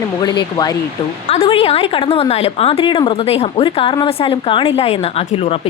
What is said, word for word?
മുകളിലേക്ക് വാരിയിട്ടു. അതുവഴി ആര് കടന്നു വന്നാലും ആതിരയുടെ മൃതദേഹം ഒരു കാരണവശാലും കാണില്ല എന്ന് അഖിൽ ഉറപ്പിച്ചു.